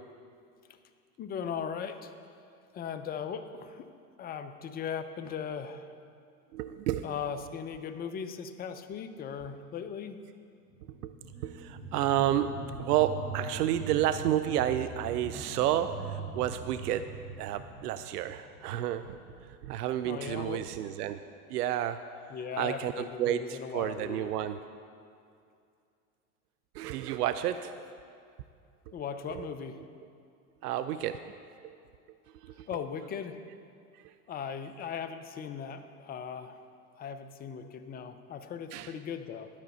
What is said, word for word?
I'm doing all right. And uh, what, um, did you happen to uh, see any good movies this past week or lately? Um, well, actually, the last movie I, I saw was Wicked uh, last year. I haven't been Oh to the yeah, what? movies since then. Yeah, I Yeah, I cannot haven't wait either in a for the while. new one. Did you watch it? Watch what movie? Uh, Wicked. Oh, Wicked. I I haven't seen that. Uh, I haven't seen Wicked. No, I've heard it's pretty good though.